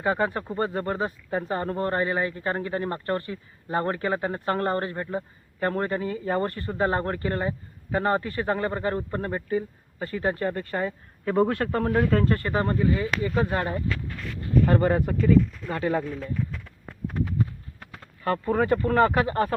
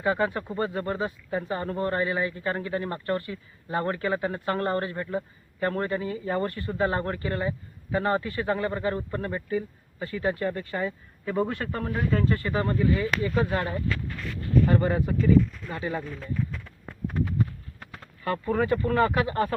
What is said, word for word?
काकांचा खूपच जबरदस्त त्यांचा अनुभव राहिलेला आहे की कारण की त्यांनी मागच्या वर्षी लागवड केला, त्यांना चांगलं ॲव्हरेज भेटलं, त्यामुळे त्यांनी यावर्षीसुद्धा लागवड केलेलं आहे. त्यांना अतिशय चांगल्या प्रकारे उत्पन्न भेटतील अशी त्यांची अपेक्षा आहे. हे बघू शकता मंडळी, त्यांच्या शेतामधील हे एकच झाड आहे हरभऱ्याचं, किती घाटे लागलेले आहे. हा पूर्णच्या पूर्ण अख्खाच असा